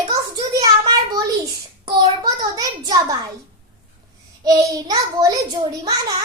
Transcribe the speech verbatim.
bags যদি আমার বলিস করব তোদের জবাই, এই না বলে জরিমানা